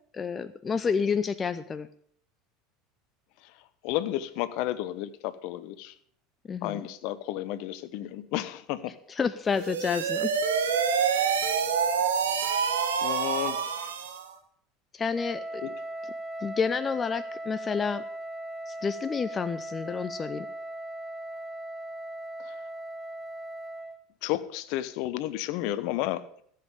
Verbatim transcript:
Eee, nasıl ilgini çekerse tabii. Olabilir, makale de olabilir, kitap da olabilir. Hı hı. Hangisi daha kolayıma gelirse bilmiyorum. Sen seçersin onu. Iıı Yani, Peki. ı genel olarak mesela stresli bir insan mısındır, onu sorayım? Çok stresli olduğumu düşünmüyorum ama